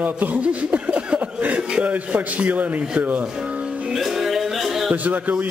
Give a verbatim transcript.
Na tom. To je fakt šílený, tyhle. Takže takový